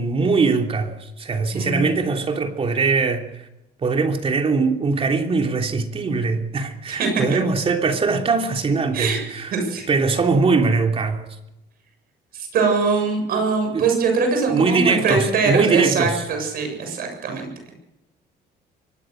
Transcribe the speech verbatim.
muy educados. O sea, sinceramente nosotros podré, podremos tener un, un carisma irresistible. Podremos ser personas tan fascinantes, pero somos muy mal educados. Son, ah, pues yo creo que son Muy como muy directos, muy fronteros. directos. Exacto, sí, exactamente.